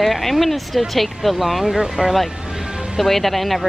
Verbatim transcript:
I'm gonna still take the longer, or like the way that I never